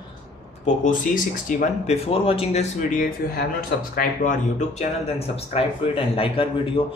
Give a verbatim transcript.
Poco C sixty-one. Before watching this video, if you have not subscribed to our YouTube channel, then subscribe to it and like our video.